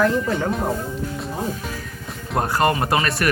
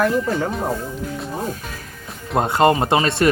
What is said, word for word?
ไอ้เป็นน้ำเหมาว่าเข้ามาต้องได้ซื้อ